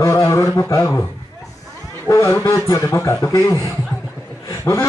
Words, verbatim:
Ora ora ni mukago. Oga rumetio ni muka. Okay.